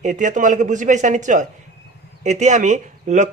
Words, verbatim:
এতিয়া তোমালোকে বুজি পাইছা নিশ্চয় এতিয়া আমি